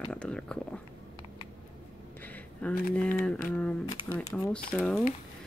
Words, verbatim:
I thought those are cool. And then um, I also